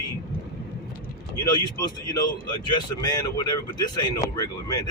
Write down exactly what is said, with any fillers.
You know, you're supposed to, you know, address a man or whatever, but this ain't no regular man.